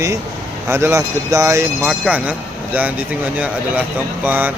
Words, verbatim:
Ini adalah kedai makan dan di tengahnya adalah tempat